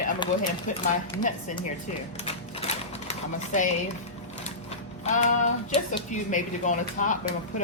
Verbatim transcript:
I'm gonna go ahead and put my nuts in here too. I'm gonna save uh, just a few maybe to go on the top, but I'm gonna put